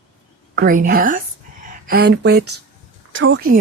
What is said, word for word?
greenhouse, and we're talking